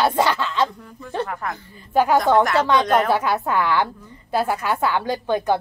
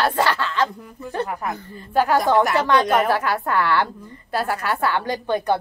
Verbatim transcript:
สามสาขาสองจะมาก่อนสาขาสามแต่สาขาสามเลยเปิดก่อน